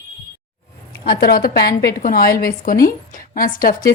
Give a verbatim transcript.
ఆ తర్వాత ప్యాన్ పెట్టుకొని ఆయిల్ వేసుకొని మనం స్టఫ్ చేసి